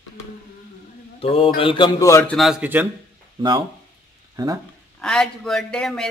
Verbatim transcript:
तो welcome to अर्चना's kitchen now, है ना। आज बर्थडे मेरे